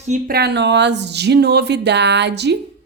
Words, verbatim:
aqui para nós de novidade.